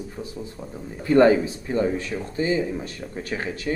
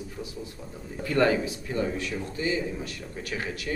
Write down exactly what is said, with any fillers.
უფროსს ვადამდე. ფილაივის ფილაივის შევხვდი იმაში, რა ქვია, ჩეხეთში.